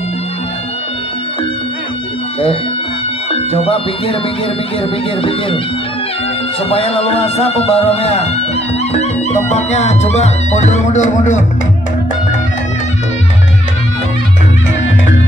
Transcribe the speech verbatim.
Eh, coba pinggir, pinggir, pinggir, pinggir, pinggir, supaya leluasa pembaronnya. Tempatnya coba mundur, mundur, mundur.